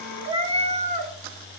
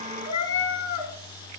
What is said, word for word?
(no speech)